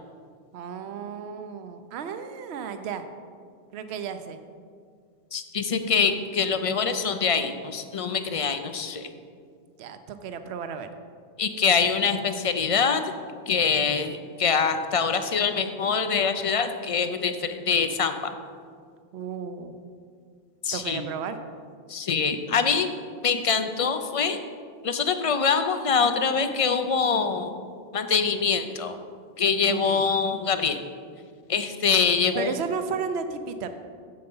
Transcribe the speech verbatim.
Oh, ah, ya. Creo que ya sé. Dice que, que los mejores son de ahí, no, no me creáis, no sé. Ya, toca ir a probar a ver. Y que hay una especialidad que, que hasta ahora ha sido el mejor de la ciudad, que es de, de samba. Uh, toca sí. ir a probar. Sí, a mí me encantó, fue, nosotros probamos la otra vez que hubo mantenimiento, que llevó Gabriel. Este, llevó... Pero esos no fueron de Tipitap.